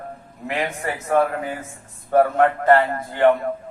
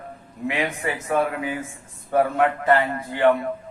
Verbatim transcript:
male sex organ is spermatotangium.